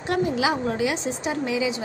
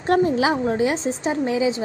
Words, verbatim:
கம்மிங்கில் அவங்களுடைய sister marriage